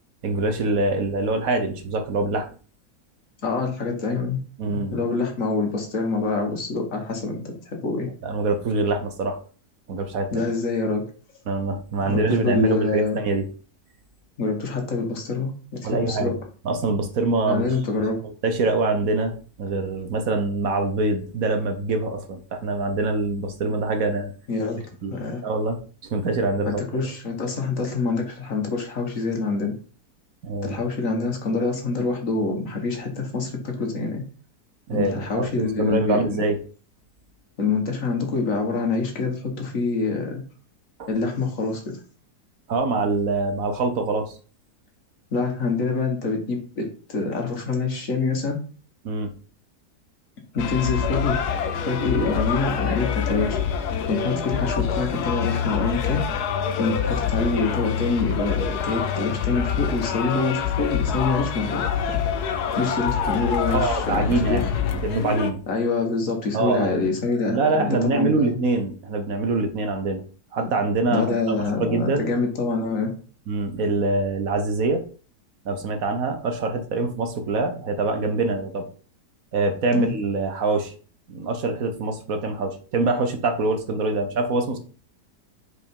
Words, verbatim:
الجلاش ال- ال- اللي هو الحادق، مش مسكر اللي هو باللحمة. اه آه، الحاجات أيوة، اللي هو امم. باللحمة والبسطرمة بقى والصدوق على حسب انت بتحبه ايه. لا، أنا ما جربتوش غير اللحمة الصراحة، ما جربتش حاجات ده تانية. ازاي يا راجل؟ ما, ما ما عندناش، مجربتوش بنعمله بال بالحاجات التانية دي. مجربتوش حتى بالبسطرمة؟ ولا بتحب أي حاجة. الصدوق؟ أصلا البسطرمة لا لازم مش مش تجربه. منتشرة أوي عندنا، غير مثلا مع البيض ده لما بتجيبها أصلا، فإحنا عندنا البسطرمة ده حاجة أنا. يا راجل آه. اه والله مش منتشر عندنا ما خالص. تاكلوش انت اصلا، انت اصلا ما عندكش ما تاكلش الحوشي زي اللي عندنا. انت آه، الحوشي اللي عندنا اسكندريه اصلا ده لوحده، مفيش حته في مصر بتاكله زي هنا. انت آه، الحوشي حواوشي اللي الاسكندرية بيبقى عامل بي- إزاي؟ المنتشر عندكم يبقى عباره عن عيش كده تحطوا فيه آه، اللحمه وخلاص كده. اه، مع ال- مع الخلطة وخلاص. لا احنا عندنا بقى انت بتجيب بت... عارف افران العيش الشامي مثلا، امم. بتنزل الفرن وتحط شويه ايه عجينه عليه بتاعت العيش، وتحط فيه الحشو بتاعك انت بقى لحمه او ايا كان، تقوم حاطط عليه طبق تاني يبقى طبقة عيش تاني فوق، ويسويه جوه في الفرن يسوي عيش من جوه، مش اللي انتوا بتعملوه عيش اه، عجينة يعني، مسلوق. بتبقى عجينة. ايوه بالظبط، يسوي اه. الع- يسوي لا ده لا، احنا ده بنعمله طبعا. الاثنين، احنا بنعمله الاثنين عندنا. حتى عندنا ده ده منطقة مشهورة ده جدا. جامد طبعا آه. مم، ال- العزيزية، لو سمعت عنها، أشهر حتة تقريبا في مصر كلها، هي تبع جنبنا طبعا. آه، بتعمل حواوشي. من أشهر الحتت في مصر كلها بتعمل حواوشي، بتعمل بقى حواوشي بتاع اللي هو الاسكندراني ده، مش عارف هو اسمه.